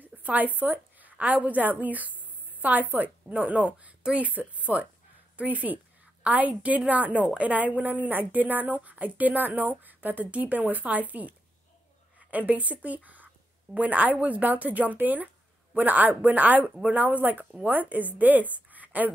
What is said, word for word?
five foot. I was at least five foot. No, no, three foot, three feet. I did not know, and I when I mean I did not know, I did not know that the deep end was five feet. And basically, when I was about to jump in, when I when I when I was like, what is this? And